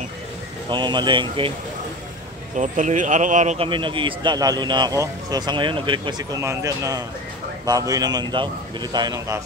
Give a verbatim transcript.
pamamalengke. So tuloy araw-araw kami nag-iisda, lalo na ako. So sa ngayon nag-request si Commander na baboy naman daw, bili tayo ng kaso.